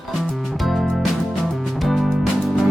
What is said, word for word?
(no speech)